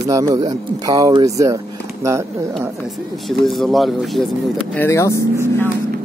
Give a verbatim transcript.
It's not moved, and power is there. Not uh, if she loses a lot of it, she doesn't move that. Anything else? No.